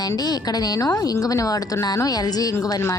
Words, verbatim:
అండి ఇక్కడ నేను ఇంగువని వాడుతున్నాను, ఎల్జీ ఇంగువ అనమాట.